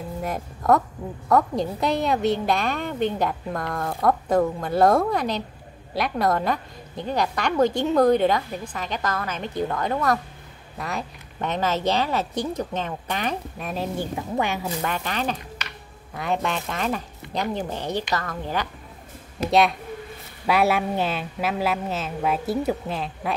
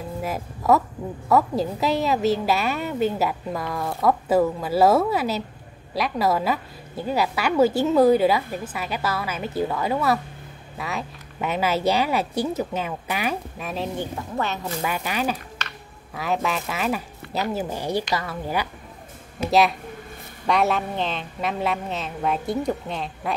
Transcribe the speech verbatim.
ốp ốp những cái viên đá, viên gạch mà ốp tường mà lớn anh em, lát nền đó, những cái gạch tám mươi chín mươi rồi đó thì phải xài cái to này mới chịu nổi, đúng không? Đấy, bạn này giá là chín mươi ngàn một cái nè anh em, nhìn tổng quan hình ba cái nè. Đấy, ba cái nè, giống như mẹ với con vậy đó. Được chưa? ba mươi lăm ngàn, năm mươi lăm ngàn và chín mươi ngàn. Đó